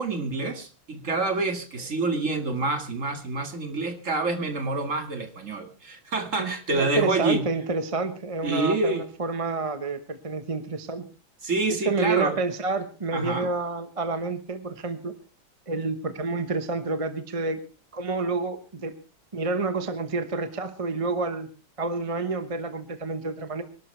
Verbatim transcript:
en inglés y cada vez que sigo leyendo más y más y más en inglés, cada vez me enamoro más del español. Te la dejo allí. Interesante, interesante. Es una, y... una forma de pertenencia interesante. Sí, Esto sí, me claro. viene a pensar, me Ajá. viene a, a la mente, por ejemplo, el, porque es muy interesante lo que has dicho de cómo luego de mirar una cosa con cierto rechazo y luego al cabo de unos años verla completamente de otra manera.